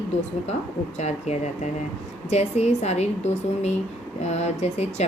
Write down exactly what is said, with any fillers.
दोषों का उपचार किया जाता है। जैसे शारीरिक दोषों में जैसे